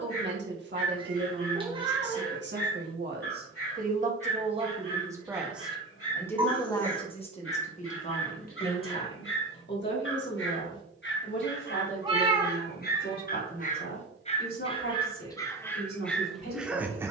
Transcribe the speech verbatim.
augmented Father Gillenormand's secret suffering was, that he locked it all up within his breast, and did not allow its existence to be divined. Meantime, although he was a lawyer, and whatever Father Gillenormand thought about the matter, he was not practicing. He was not even pettifogging.